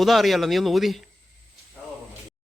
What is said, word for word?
ഉദാ അറിയാലോ, നീ ഒന്ന് ഊതി.